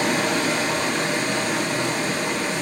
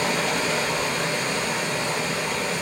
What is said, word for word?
(no speech)